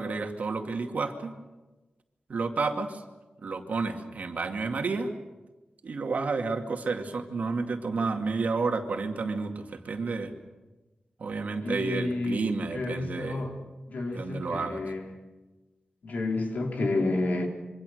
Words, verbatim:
agregas todo lo que licuaste, lo tapas, lo pones en baño de María y lo vas a dejar cocer. Eso normalmente toma media hora, cuarenta minutos, depende obviamente ahí del clima, depende de, de donde lo hagas. Yo he visto que